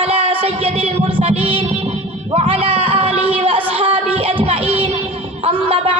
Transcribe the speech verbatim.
على سيد المرسلين وعلى آله وأصحابه أجمعين. أما بعد